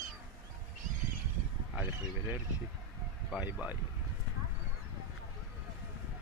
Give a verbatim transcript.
Arrivederci, bye bye.